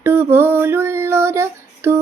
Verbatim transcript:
ുപോലുള്ളൊരു